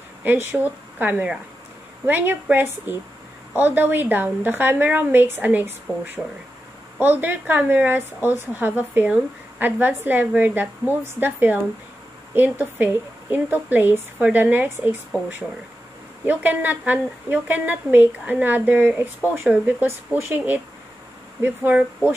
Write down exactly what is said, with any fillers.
and shoot camera. When you press it all the way down, the camera makes an exposure. Older cameras also have a film advance lever that moves the film into, into place for the next exposure. You cannot, un you cannot make another exposure because pushing it before pushing